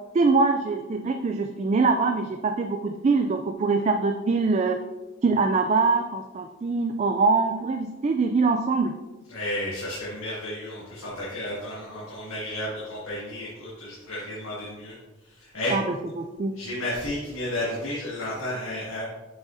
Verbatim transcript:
C'est moi, c'est vrai que je suis née là-bas, mais j'ai pas fait beaucoup de villes. Donc, on pourrait faire d'autres villes, euh, style Annaba, Constantine, Oran. On pourrait visiter des villes ensemble. Eh, ça serait merveilleux. On peut s'attaquer à ton, en ton agréable compagnie. Écoute, je pourrais rien demander de mieux. Ah, Hey, ben, c'est gentil. j'ai ma fille qui vient d'arriver. Je l'entends. Elle, elle-